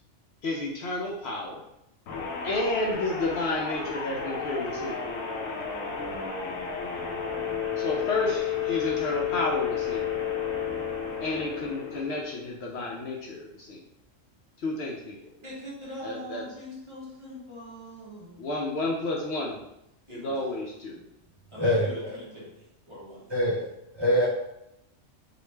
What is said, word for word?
His eternal power and his divine nature has been clearly seen. So first, his eternal power is seen, and in con connection, his divine nature is seen. Two things, people. That, that's one. One plus one is always two. Hey, hey, hey.